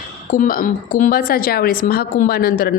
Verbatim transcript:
कुंभ कुंभाचा ज्यावेळेस महाकुंभानंतर